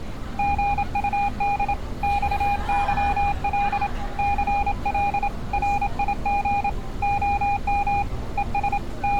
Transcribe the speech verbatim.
(no speech)